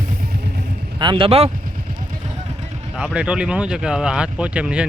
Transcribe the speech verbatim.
આમ દબાવ. આપણે ટ્રોલીમાં શું છે કે હવે હાથ પહોંચે એમ છે.